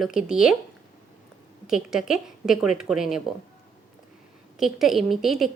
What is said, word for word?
লোকে দিয়ে কেকটাকে ডেকোরেট করে নেব। কেকটা এমনিতেই দেখতে